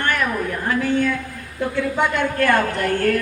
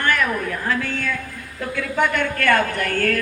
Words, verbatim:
है वो यहाँ नहीं है, तो कृपा करके आप जाइए।